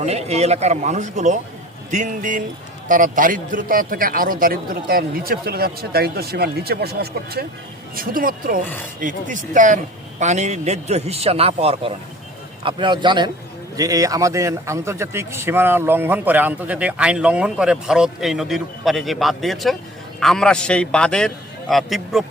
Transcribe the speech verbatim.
মানে এই এলাকার মানুষগুলো দিন দিন তারা দারিদ্রতা থেকে আরও দারিদ্রতার নিচে চলে যাচ্ছে, দারিদ্র সীমার নিচে বসবাস করছে, শুধুমাত্র এই তিস্তার পানির ন্যায্য হিস্সা না পাওয়ার কারণে। আপনারা জানেন যে এই আমাদের আন্তর্জাতিক সীমানা লঙ্ঘন করে, আন্তর্জাতিক আইন লঙ্ঘন করে ভারত এই নদীর পারে যে বাঁধ দিয়েছে। আমরা সেই বাঁধের তীব্র